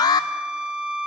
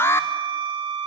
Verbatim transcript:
(no speech)